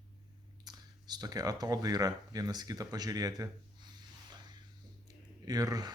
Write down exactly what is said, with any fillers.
su tokia atodaira vienas kitą pažiūrėti. Ir